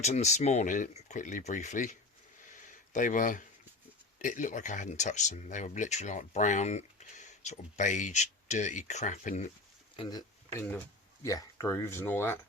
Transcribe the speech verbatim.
them this morning, quickly, briefly. They were, it looked like I hadn't touched them. They were literally like brown, sort of beige, dirty crap in, in, the, in the, yeah, grooves and all that.